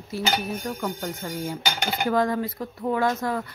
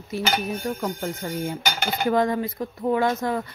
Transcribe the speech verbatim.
तीन चीज़ें तो कंपलसरी हैं। उसके बाद हम इसको थोड़ा सा